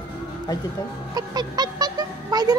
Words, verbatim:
入ってったよ。はいはいはいはい。